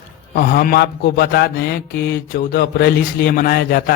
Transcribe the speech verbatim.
हम आपको बता दें कि चौदह अप्रैल इसलिए मनाया जाता